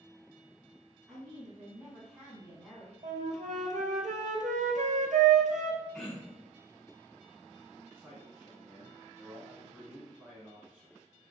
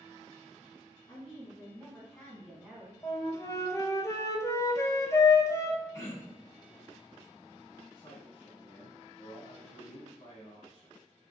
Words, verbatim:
I mean, there never can be a marriage. Cycles from here were all produced by an officer.